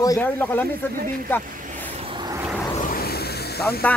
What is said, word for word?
Very local. Lami sa bibing ka. Kaunta.